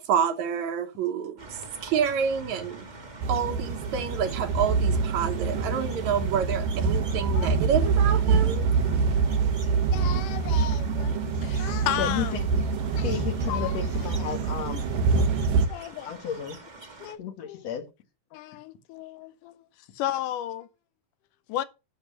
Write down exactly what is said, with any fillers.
father who's caring and all these things, like have all these positive. I don't even know, were there anything negative about him? Um, he, he kind of thinks he might have um, autism. That's what she said. So, what